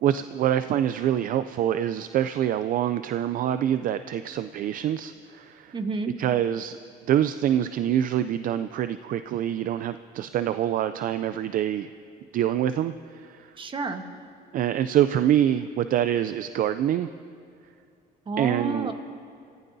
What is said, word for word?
What's what I find is really helpful is especially a long-term hobby that takes some patience Mhm. because those things can usually be done pretty quickly. You don't have to spend a whole lot of time every day dealing with them. And, and so for me, what that is is gardening. And Oh.